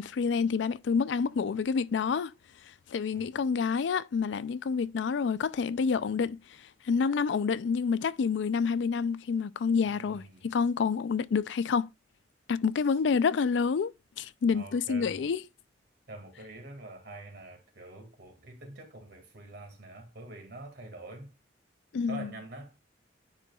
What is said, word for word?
freelance thì ba mẹ tôi mất ăn mất ngủ về cái việc đó. Tại vì nghĩ con gái á, mà làm những công việc đó rồi có thể bây giờ ổn định, năm năm ổn định, nhưng mà chắc gì mười năm, hai mươi năm khi mà con già rồi thì con còn ổn định được hay không? Đặt một cái vấn đề rất là lớn. Nên tôi suy Ok, nghĩ. theo một cái ý rất là hay là kiểu của cái tính chất công việc freelance này á, bởi vì nó thay đổi Ừ. khá là nhanh á.